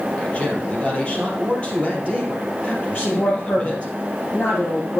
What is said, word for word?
Generally got a shot or two at daybreak after seeing more of it. Not at all.